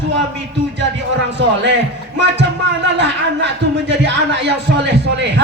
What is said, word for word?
suami itu jadi orang soleh, macam manalah anak itu menjadi anak yang soleh-soleha.